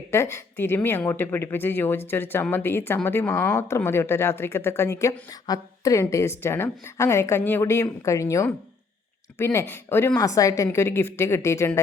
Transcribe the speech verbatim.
ഇട്ട് തിരുമ്മി അങ്ങോട്ട് പിടിപ്പിച്ച് യോജിച്ചൊരു ചമ്മന്തി. ഈ ചമ്മന്തി മാത്രം മതി കേട്ടോ രാത്രിക്കത്തെ കഞ്ഞിക്ക്, അത്രയും ടേസ്റ്റാണ്. അങ്ങനെ കഞ്ഞിയുടിയും കഴിഞ്ഞു. പിന്നെ ഒരു മാസമായിട്ട് എനിക്കൊരു ഗിഫ്റ്റ് കിട്ടിയിട്ടുണ്ട്.